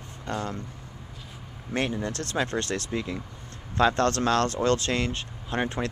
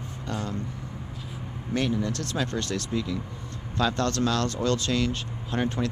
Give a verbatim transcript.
um, maintenance. It's my first day speaking. five thousand miles, oil change, one hundred twenty